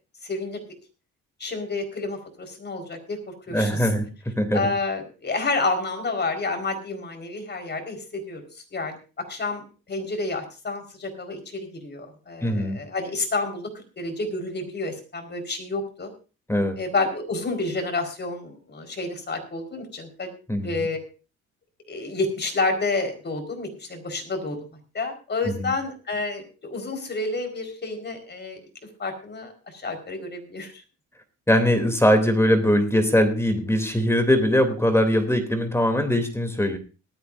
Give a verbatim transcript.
Sevinirdik. Şimdi klima faturası ne olacak diye korkuyoruz. Eee, her anlamda var. Yani maddi manevi her yerde hissediyoruz. Yani akşam pencereyi açsan sıcak hava içeri giriyor. Hı hı. Eee, hani, İstanbul'da kırk derece görülebiliyor. Eskiden böyle bir şey yoktu. Evet. Eee, ben uzun bir jenerasyon, ııı, şeyine sahip olduğum için ben, Hı hı. eee, yetmişlerde doğdum, yetmişlerin başında doğdum hatta. O Hı hı. yüzden, eee, uzun süreli bir şeyini, eee, iklim farkını aşağı yukarı görebiliyorum. Yani, sadece böyle bölgesel değil, bir şehirde bile bu kadar yılda iklimin tamamen değiştiğini söylüyor